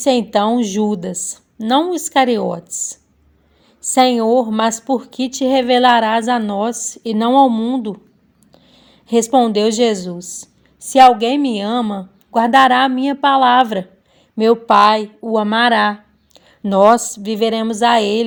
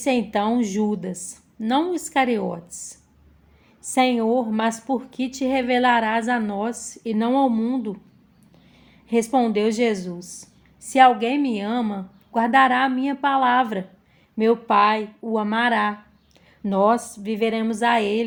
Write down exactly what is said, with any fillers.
então Judas, não Iscariotes: Senhor, mas por que te revelarás a nós e não ao mundo? Respondeu Jesus: Se alguém me ama, guardará a minha palavra. Meu Pai o amará. Nós viveremos a ele